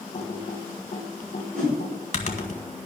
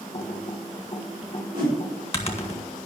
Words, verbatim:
(no speech)